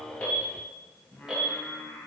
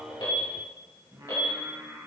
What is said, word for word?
(no speech)